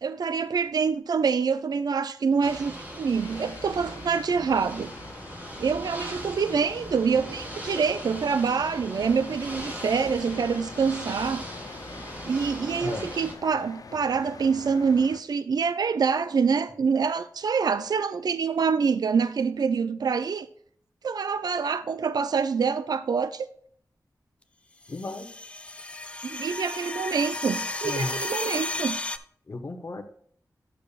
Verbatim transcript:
eu estaria perdendo também. E eu também não acho que não é justo comigo. Eu não estou fazendo nada de errado. Eu realmente estou vivendo e eu tenho direito, eu trabalho, é meu período de férias, eu quero descansar. E, e aí eu É. fiquei pa- parada pensando nisso, e, e é verdade, né? Ela não está errada. Se ela não tem nenhuma amiga naquele período para ir, então ela vai lá, compra a passagem dela, o pacote, e vai. E vive aquele momento. Vive É, aquele momento. eu concordo.